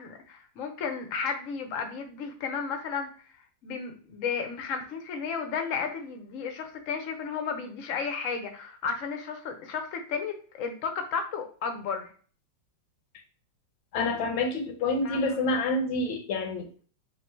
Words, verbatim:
ممكن حد يبقى بيدي اهتمام مثلا بخمسين في المية وده اللي قادر يديه، الشخص التاني شايف ان هو ما بيديش اي حاجة عشان الشخص الشخص التاني الطاقة بتاعته اكبر. انا فاهماكي في البوينت دي، بس انا عندي يعني